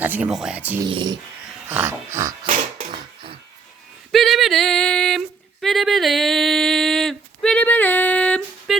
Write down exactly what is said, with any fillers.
나중에 먹어야지. 하하하. 삐리비림 삐리비림 삐리비림 삐리